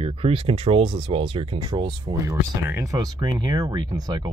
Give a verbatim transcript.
your cruise controls as well as your controls for your center info screen here, where you can cycle